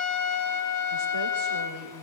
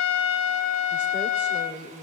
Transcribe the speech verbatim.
He spoke slowly.